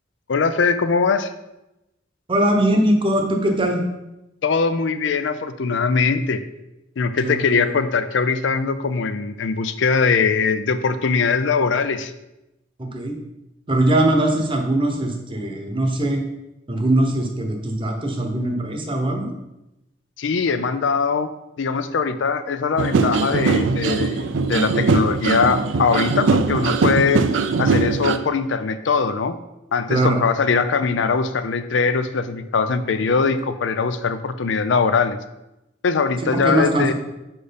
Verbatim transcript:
Hola Fede, ¿cómo vas? Hola, bien, Nico, ¿tú qué tal? Todo muy bien, afortunadamente. Sino que Qué te quería bueno. contar que ahorita ando como en, en búsqueda de, de oportunidades laborales. Ok. Pero ya mandaste algunos, este, no sé, algunos, este, de tus datos a alguna empresa o algo. Sí, he mandado, digamos que ahorita esa es la ventaja de, de, de la tecnología ahorita, porque uno puede hacer eso por internet todo, ¿no? Antes tocaba Claro. salir a caminar a buscar letreros clasificados en periódico para ir a buscar oportunidades laborales. Pues Sí, ahorita porque ya es más desde, fácil.